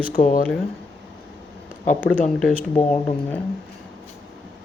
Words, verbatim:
తీసుకోవాలి, అప్పుడు దాని టేస్ట్ బాగుంటుంది.